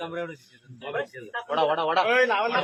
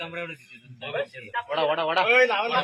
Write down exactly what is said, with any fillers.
vada vada vada